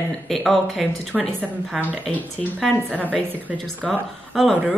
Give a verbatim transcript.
And it all came to twenty-seven pounds eighteen, and I basically just got a load of